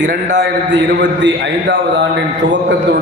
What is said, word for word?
இரண்டாயிரத்தி இருபத்தி ஐந்தாவது ஆண்டின் துவக்கத்துடன்